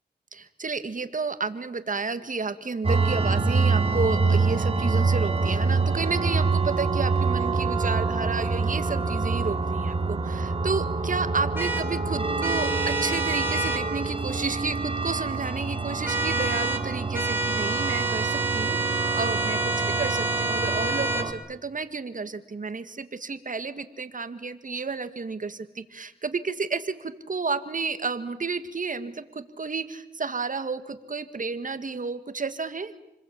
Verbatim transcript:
चलिए, ये तो आपने बताया कि आपके अंदर की आवाज़ें ही आपको ये सब चीज़ों से रोकती हैं, है ना? तो कहीं न कहीं आपको पता है कि आपके मन की विचारधारा या ये सब चीज़ें ही रोक रही हैं आपको। तो क्या आपने कभी खुद को अच्छे तरीके से देखने की कोशिश की, खुद को समझाने की कोशिश की दयालु तरीके से कि नहीं मैं कर सकती हूँ अ, मैं कुछ भी कर सकती हूँ, अगर और लोग कर सकते हैं तो मैं क्यों नहीं कर सकती? मैंने इससे पिछले पहले भी इतने काम किए हैं तो ये वाला क्यों नहीं कर सकती? कभी किसी ऐसे खुद को आपने अ, मोटिवेट किए हैं मतलब खुद को ही सहारा हो, खुद को ही प्रेरणा दी हो, कुछ ऐसा है?